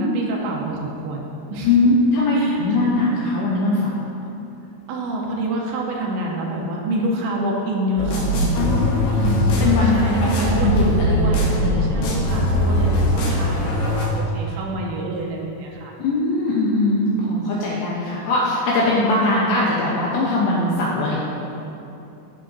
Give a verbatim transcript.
ปรี้กระเปร่าพอสมควร ทำไมถึงนั่งอ่านกับเขาวันนั้นวันเสาร์? เออ พอดีว่าเข้าไปทำงานแล้วแบบว่ามีลูกค้า walk in เยอะ เป็นวันอะไร วันหยุด อะไรวันหยุด ใช่ค่ะ ก็เลยแบบว่าโอเคเข้ามาเยอะเลย อะไรแบบเนี้ยค่ะ อืม ๆ พอเข้าใจได้ค่ะ ก็อาจจะเป็นบางงานก็อาจจะแบบว่าต้องทำวันเสาร์ อะไร